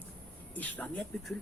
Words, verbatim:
İslamiyet bir kült.